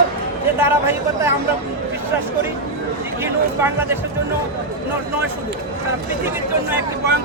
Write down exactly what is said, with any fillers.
যে ধারাবাহিকতায় আমরা বিশ্বাস করি। ই নিউজ বাংলাদেশের জন্য নয় শুধু, পৃথিবীর জন্য একটি